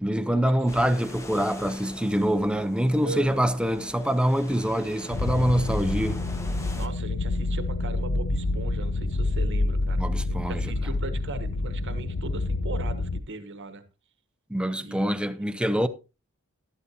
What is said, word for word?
De vez em quando dá vontade de procurar pra assistir de novo, né? Nem que não seja bastante, só pra dar um episódio aí, só pra dar uma nostalgia. Nossa, a gente assistia pra caramba Bob Esponja, não sei se você lembra, cara. Bob A gente Esponja, assistiu cara. praticamente, praticamente todas as temporadas que teve lá, né? Bob E Esponja, Nickelodeon.